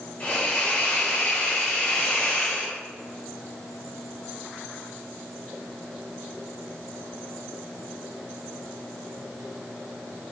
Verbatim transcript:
(no speech)